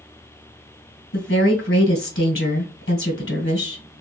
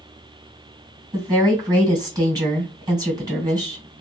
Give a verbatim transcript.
"The very greatest danger," answered the dervish.